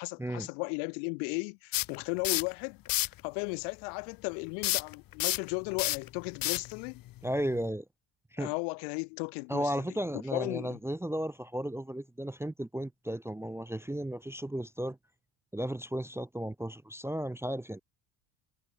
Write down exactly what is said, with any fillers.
حسب مم. حسب راي لعيبه الام بي اي ومختارين اول واحد. حرفيا من ساعتها عارف انت الميم بتاع مايكل جوردن اللي هو انا توك ات بيرسونالي. ايوه ايوه هو كده هي توك ات. هو على فكره انا انا ابتديت ادور في حوار الاوفر ريتد ده. انا فهمت البوينت بتاعتهم. هم شايفين ان مفيش سوبر ستار الافرج بوينتس بتاعته تمنتاشر، بس انا مش عارف يعني